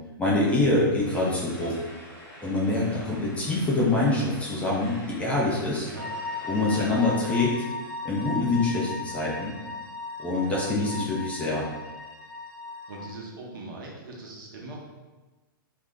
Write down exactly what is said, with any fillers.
Meine Ehe geht gerade zu Bruch und man merkt, da kommt eine tiefe Gemeinschaft zusammen, die ehrlich ist, wo man uns einander trägt, in guten wie in schlechten Zeiten. Und das genieße ich wirklich sehr. Und dieses Open Mic, ist das es immer?